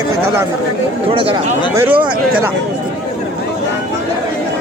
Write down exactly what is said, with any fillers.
चला थोडं चला बैरू चला